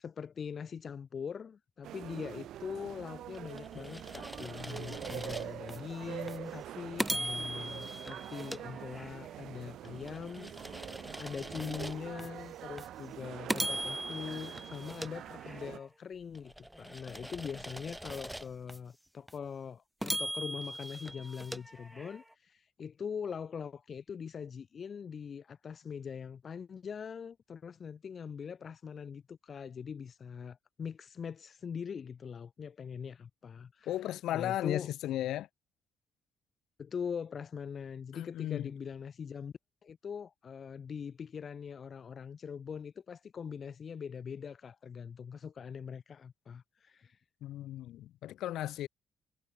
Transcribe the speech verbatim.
seperti nasi campur, tapi dia itu lauknya banyak banget, Kak. Ada daging sapi, ada roti tempoyak, ada ayam, ada ciminya, terus juga ada tahu, sama ada perkedel kering gitu, Kak. Nah, itu biasanya kalau ke toko atau ke rumah makan nasi Jamblang di Cirebon, itu lauk-lauknya itu disajiin di atas meja yang panjang, terus nanti ngambilnya prasmanan gitu, Kak. Jadi bisa mix match sendiri gitu lauknya pengennya apa. Oh, prasmanan ya sistemnya ya? Betul, prasmanan. Jadi ketika mm-hmm. dibilang nasi Jamblang itu uh, di pikirannya orang-orang Cirebon itu pasti kombinasinya beda-beda, Kak, tergantung kesukaannya mereka apa. Hmm. Berarti kalau nasi